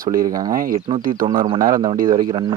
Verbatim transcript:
சொல்லியிருக்காங்க. எட்நூற்றி தொண்ணூறு மணி நேரம் இந்த வண்டி இது வரைக்கும் ரன்